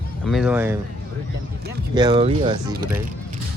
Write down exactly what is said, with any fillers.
અમે તો બે વીસ બધા